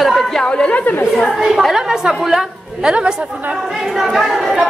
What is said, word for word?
Ρε παιδιά όλοι, ελάτε μέσα. Έλα μέσα Βούλα. Έλα μέσα Αθηνά.